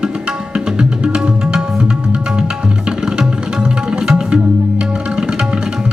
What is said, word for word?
(no speech)